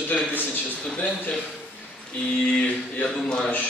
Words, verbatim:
чотири тисячі студентів, і я думаю, що